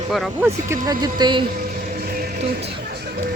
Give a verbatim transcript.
Паровозики для дітей тут.